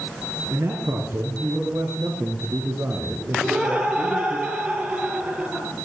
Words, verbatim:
In that process, you will have left nothing to be desired.